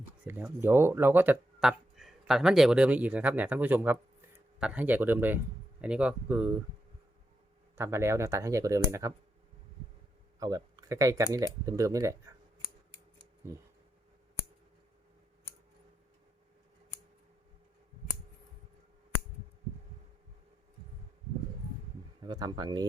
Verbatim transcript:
เสร็จแล้วเดี๋ยวเราก็จะตัดตัดให้มันใหญ่กว่าเดิมอีกนะครับเนี่ยท่านผู้ชมครับตัดให้ใหญ่กว่าเดิมเลยอันนี้ก็คือทำไปแล้วเนี่ยตัดให้ใหญ่กว่าเดิมเลยนะครับเอาแบบใกล้ๆกันนี่แหละเดิมๆนี่แหละแล้วก็ทำฝั่งนี้